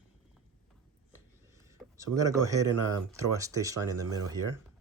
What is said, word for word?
So we're going to go ahead and uh, throw a stitch line in the middle here.